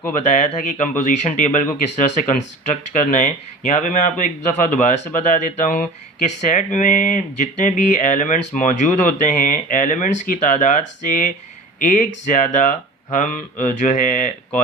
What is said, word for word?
को बताया था कि कंपोजिशन टेबल को किस तरह से कंस्ट्रक्ट करना है। यहाँ पे मैं आपको एक दफ़ा दोबारा से बता देता हूँ कि सेट में जितने भी एलिमेंट्स मौजूद होते हैं, एलिमेंट्स की तादाद से एक ज़्यादा हम जो है